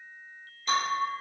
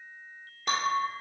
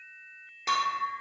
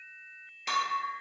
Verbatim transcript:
(no speech)